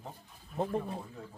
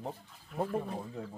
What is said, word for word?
mất mất mất mọi người.